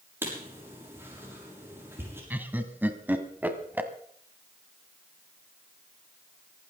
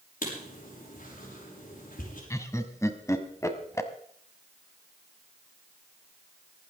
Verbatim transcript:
(no speech)